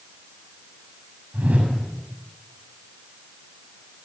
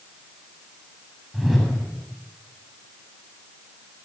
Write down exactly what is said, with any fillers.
(no speech)